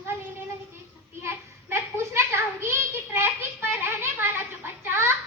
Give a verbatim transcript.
ले लेना ही छुट्टी है। मैं पूछना चाहूंगी कि ट्रैफिक पर रहने वाला जो बच्चा